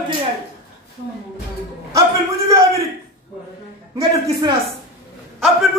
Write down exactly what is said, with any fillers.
appel bu jógee Amérique nga def ci séance appel